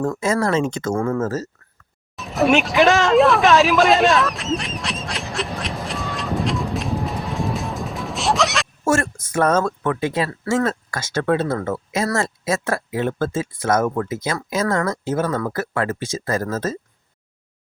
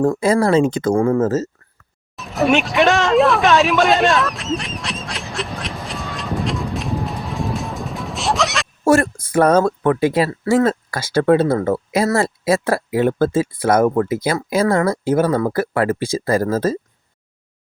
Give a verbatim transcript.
എന്നാണ് എനിക്ക് തോന്നുന്നത്. കാര്യം പറയാനാ ഒരു സ്ലാബ് പൊട്ടിക്കാൻ നിങ്ങൾ കഷ്ടപ്പെടുന്നുണ്ടോ? എന്നാൽ എത്ര എളുപ്പത്തിൽ സ്ലാബ് പൊട്ടിക്കാം എന്നാണ് ഇവർ നമുക്ക് പഠിപ്പിച്ച് തരുന്നത്.